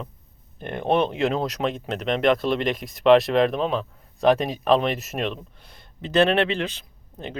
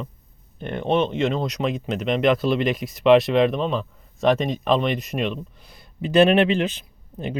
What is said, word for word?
E, o yönü hoşuma gitmedi. Ben bir akıllı bileklik siparişi verdim ama zaten almayı düşünüyordum. Bir denenebilir. E,